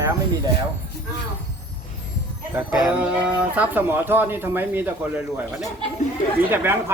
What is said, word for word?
แล้วไม่มีแล้วแต่แกทรัพย์สมอทอดนี่ทำไมมีแต่คนรวยๆวะเนี่ยมีแต่แบงค์